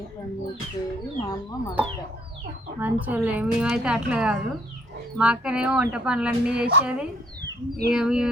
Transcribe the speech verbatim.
మా అమ్మ మా అక్క మంచోళ్ళే. మేమైతే అట్లా కాదు, మా అక్కనేమో వంట పనులన్నీ చేసేది. ఇక